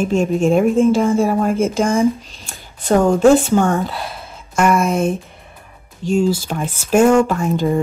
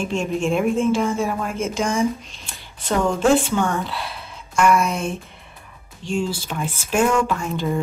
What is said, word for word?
be able to get everything done that I want to get done. So this month I used my Spellbinder